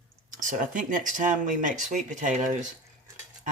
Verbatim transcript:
So I think next time we make sweet potatoes,